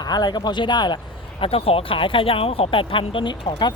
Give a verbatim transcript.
อะไรก็พอใช้ได้แหละก็ขอขายใครจะเอาก็ขอ แปดพัน ตัวนี้ขอค่า